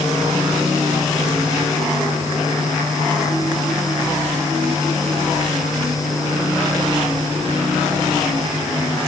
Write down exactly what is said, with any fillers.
(no speech)